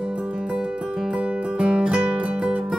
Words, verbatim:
(no speech)